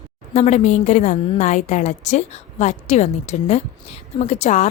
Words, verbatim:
നമ്മുടെ മീൻകറി നന്നായി തിളച്ച് വറ്റി വന്നിട്ടുണ്ട്. നമുക്ക് ചാറ്